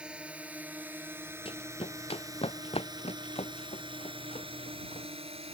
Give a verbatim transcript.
(no speech)